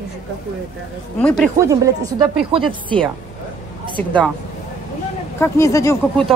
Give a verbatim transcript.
Мы приходим, блядь, и сюда приходят все. Всегда. Как не зайдем в какую-то